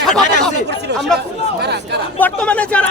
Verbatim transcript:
আমরা বর্তমানে যারা